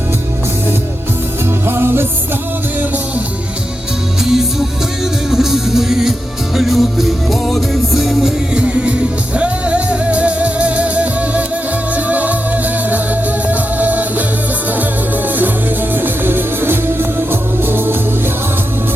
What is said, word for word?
Але станемо ми і зупиним грудьми лютий подих зими.